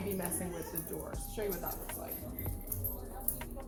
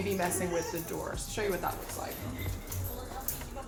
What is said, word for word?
Be messing with the doors. I'll show you what that looks like.